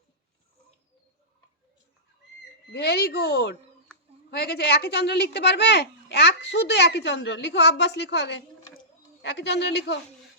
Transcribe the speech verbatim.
Very good, হয়ে গেছে। একই চন্দ্র লিখতে পারবে? এক শুধু একই চন্দ্র লিখো। আব্বাস লিখো আগে, একই চন্দ্র লিখো।